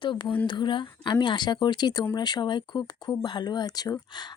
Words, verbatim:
তো বন্ধুরা, আমি আশা করছি তোমরা সবাই খুব খুব ভালো আছো।